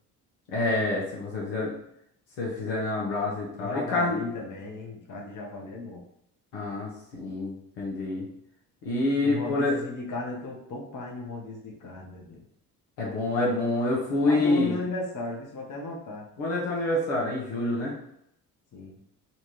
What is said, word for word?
É, se você fizer, se você fizer na brasa e tal. E Javali carne. também, carne de javali é bom. Ah, sim, entendi. Um E por rodízio e- de carne, eu tô tão pai de um rodízio de carne, meu Deus. é bom, é bom. Eu Tá no meu fui. aniversário, isso vou até anotar. Quando é teu aniversário? É em julho, né? Sim.